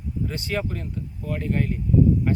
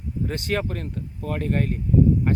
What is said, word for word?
रशियापर्यंत पोवाडे गायले.